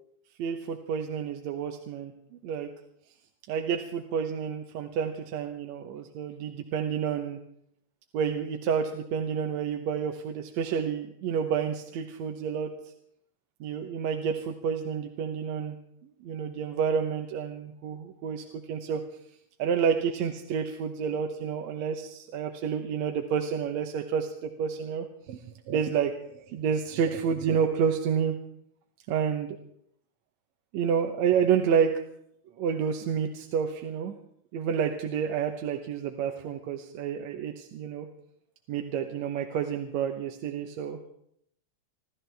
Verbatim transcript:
feel food poisoning is the worst, man. Like I get food poisoning from time to time, you know, also de- depending on where you eat out, depending on where you buy your food, especially, you know, buying street foods a lot. You you might get food poisoning depending on, you know, the environment and who, who is cooking. So I don't like eating street foods a lot, you know, unless I absolutely know the person, unless I trust the person, you know. There's like there's street foods, you know, close to me. And you know I, I don't like all those meat stuff, you know. Even like today I had to like use the bathroom because I, I ate, you know, meat that, you know, my cousin brought yesterday. So